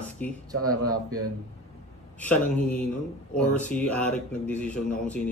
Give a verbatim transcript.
Tsaka Rapian. Siya nang hingi nun? Or oh. si Arik nagdesisyon na kung sino